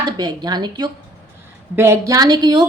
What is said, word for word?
वैज्ञानिक युग। वैज्ञानिक युग